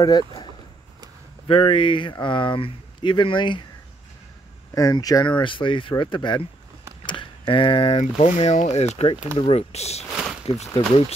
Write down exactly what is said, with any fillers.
it very um, evenly and generously throughout the bed. And the bone meal is great for the roots. Gives the roots